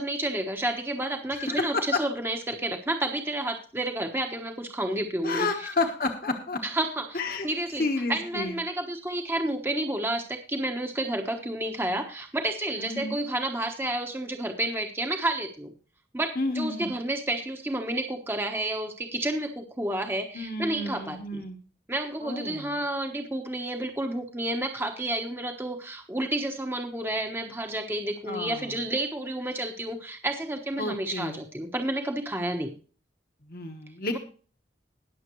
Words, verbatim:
नहीं चलेगा। शादी के बाद अपना किचन अच्छे से ऑर्गेनाइज़ करके रखना, तभी तेरे हाथ तेरे घर पे आके मैं कुछ खाऊँगी-पीऊँगी। हाँ, सीरियसली। एंड मैं सीरियसली। मैंने कभी उसको ये ख़ैर मुँह पे नहीं बोला आज तक कि मैंने उसके घर का क्यों नहीं खाया। बट स्टिल हुँ, जैसे हुँ। कोई खाना बाहर से आया, उसने मुझे घर पे इनवाइट किया, मैं खा लेती हूँ। बट हुँ, जो हुँ, उसके हुँ। घर में स्पेशली उसकी मम्मी ने कुक करा है या उसके किचन में कुक हुआ है, मैं नहीं खा हुँ, पाती। हुँ। मैं उनको बोलती थी, ओह! "हाँ, आंटी भूख नहीं है, बिल्कुल भूख नहीं है, मैं खा के आई हूँ, मेरा तो उल्टी जैसा मन हो रहा है, मैं बाहर जाके ही देखूँगी या फिर ज हाँ, लेट हो रही हूँ, मैं चलती हूँ।" ऐसे करके मैं ओके। हमेशा आ जाती हूँ, पर मैंने कभी खाया नहीं। हुँ, लेक